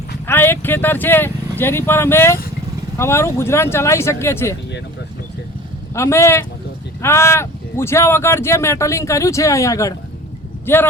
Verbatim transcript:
આ એક ખેતર છે જેની પર અમે અમારું ગુજરાન ચલાવી શકીએ છીએ। અમે આ પૂછ્યા વગર જે મેટલિંગ કર્યું છે અહીંયા આગળ, જે